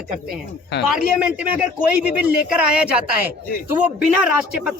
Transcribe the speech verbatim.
करते हैं। हाँ। पार्लियामेंट में अगर कोई भी बिल लेकर आया जाता है तो वो बिना राष्ट्रपति